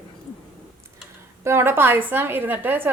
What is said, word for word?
ഇപ്പോൾ നമ്മുടെ പായസം ഇരുന്നിട്ട്